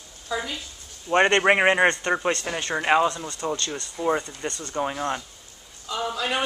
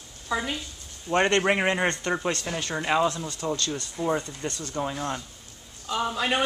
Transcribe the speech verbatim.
Pardon me? Why did they bring her in her third place finisher and Allison was told she was fourth if this was going on? Um, I know